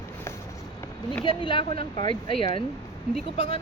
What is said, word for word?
Binigyan nila ako ng card. Ayan. Hindi ko pa nga